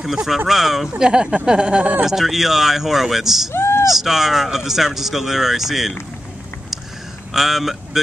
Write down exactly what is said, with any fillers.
in the front row, Mister Eli Horowitz, star of the San Francisco literary scene. Um, the